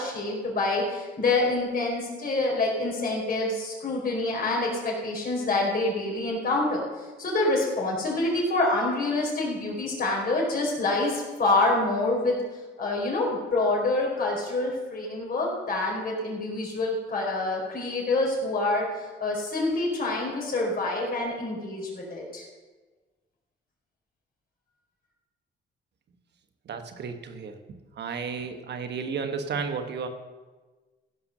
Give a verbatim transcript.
shaped by their intense uh, like incentives, scrutiny, and expectations that they daily encounter. So the responsibility for unrealistic beauty standards just lies far more with uh, you know broader cultural framework than with individual co- uh, creators who are uh, simply trying to survive and engage with it. That's great to hear. I I really understand what you are